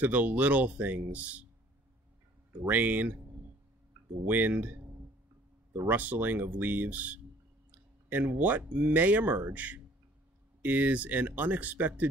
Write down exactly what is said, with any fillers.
to the little things, the rain, the wind, the rustling of leaves, and what may emerge is an unexpected